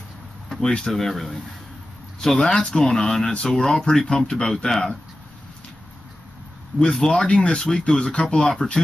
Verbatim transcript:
waste of everything. So that's going on, and so we're all pretty pumped about that. With vlogging this week, there was a couple opportunities.